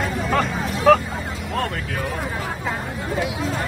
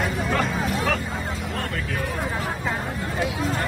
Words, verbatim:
No big deal.